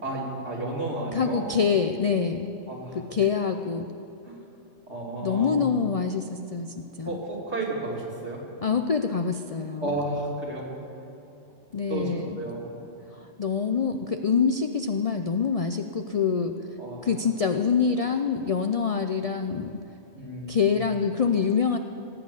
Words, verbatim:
아 이 아 하고 연어알이요? 게 네. 그 아. 게하고 너무너무 아. 맛있었어요 진짜. 호 홋카이도 가 보셨어요? 아 홋카이도 가 봤어요. 아 그래요? 네. 어떠셨어요? 너무 그 음식이 정말 너무 맛있고 그 그 아. 진짜 우니랑 연어알이랑 음. 게랑 그런 게 유명한